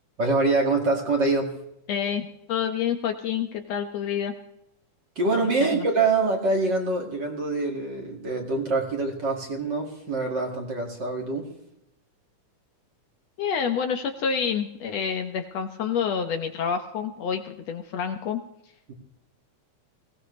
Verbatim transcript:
Hola María, ¿cómo estás? ¿Cómo te ha ido? Eh, ¿todo bien, Joaquín? ¿Qué tal tu vida? Qué bueno, ¿En qué bien, yo andas? acá, acá llegando, llegando de, de- de un trabajito que estaba haciendo, la verdad bastante cansado, ¿y tú? Bien, bueno, yo estoy eh, descansando de mi trabajo hoy porque tengo franco